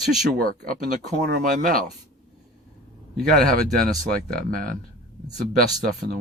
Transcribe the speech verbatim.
tissue work up in the corner of my mouth. You got to have a dentist like that, man. It's the best stuff in the world.